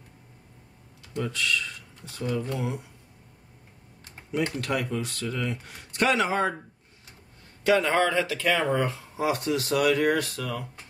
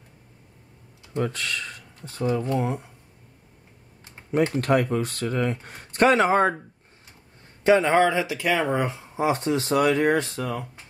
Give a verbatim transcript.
which that's what I want. Making typos today. It's kind of hard, kind of hard to hit the camera off to the side here, so